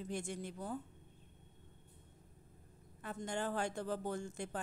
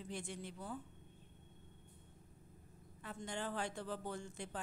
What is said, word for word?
ভেজে নিব। আপনারা হয়তো বা বলতে পারেন